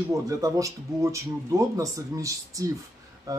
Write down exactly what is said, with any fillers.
Для того, чтобы очень удобно, совместив